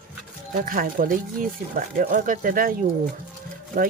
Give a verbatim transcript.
จะขายขวดละยี่สิบบาทเดี๋ยวอ้อยก็จะได้อยู่ร้อย